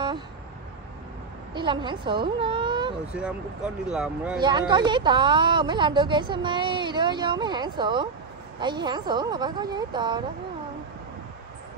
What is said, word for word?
Đi làm hãng xưởng đó. Hồi xưa em cũng có đi làm ra. Dạ anh có giấy tờ mới làm được gậy sơ mi đưa vô mấy hãng xưởng. Tại vì hãng xưởng là phải có giấy tờ đó.